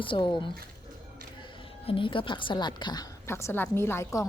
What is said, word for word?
โสมอันนี้ก็ผักสลัดค่ะผักสลัดมีหลายกล่อง